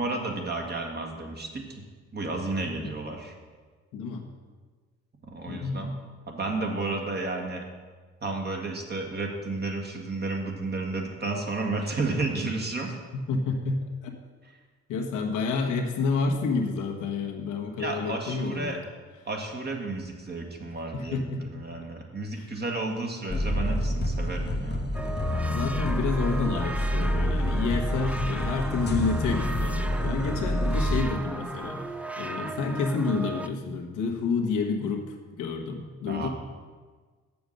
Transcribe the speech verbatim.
Sonra da bir daha gelmez demiştik. Bu yaz yine geliyorlar. Değil mi? O yüzden. Ha, ben de bu arada yani tam böyle işte rap dinlerim, şu dinlerim, bu dinlerim dedikten sonra metale girişim. Ya sen bayağı hepsinde varsın gibi zaten yani. Ben bu Ya kadar beklemiyordum. aşure aşure bir müzik zevkim var diyebilirim yani. Müzik güzel olduğu sürece ben hepsini severim ya. Zaten biraz oradan ayrışıyor. Yani Y S her türlü dinletiyor gibi gerçekten. Geçen bir de şey buldum mesela. Ee, sen kesin bunu da biliyorsundur. The Who diye bir grup gördüm. Duydun Aa, mu?